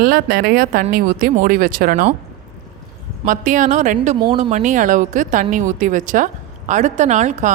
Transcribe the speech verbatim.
நல்லா நிறையா தண்ணி ஊற்றி மூடி வச்சிடணும். மத்தியானம் ரெண்டு மூணு மணி அளவுக்கு தண்ணி ஊற்றி வச்சா அடுத்த நாள் கா